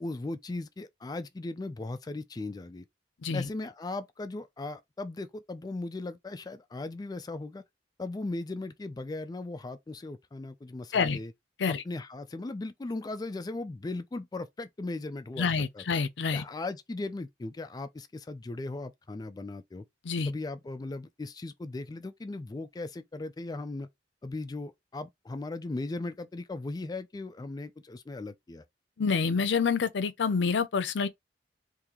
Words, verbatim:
उस वो चीज़ की आज की डेट में बहुत सारी चेंज आ गई। जी, ऐसे में आपका जो आ, तब देखो तब वो मुझे लगता है शायद आज भी वैसा होगा। तब वो मेजरमेंट के बगैर ना वो हाथों से उठाना कुछ करेक्ट, मसाले करेक्ट। अपने हाथ से मतलब बिल्कुल उनका जो- जैसे वो बिल्कुल परफेक्ट मेजरमेंट हुआ राइट, करता था। राइट, या राइट। आज की डेट में क्योंकि आप इसके साथ जुड़े हो, आप खाना बनाते हो, जी, कभी आप अ, मतलब इस चीज़ को देख लेते हो कि नहीं, वो कैसे कर रहे थे या हम अभी जो आप हमारा जो मेजरमेंट का तरीका वही है कि हमने कुछ उसमें अलग किया है? नहीं मेजरमेंट का तरीका मेरा पर्सनल